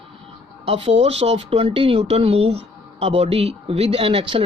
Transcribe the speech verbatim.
A force of twenty newton move a body with an acceleration